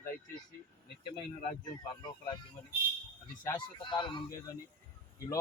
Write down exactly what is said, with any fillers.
దయచేసి నిత్యమైన రాజ్యం పరలోక రాజ్యం అని, అది శాశ్వత కాలం ఉండేదని, ఈ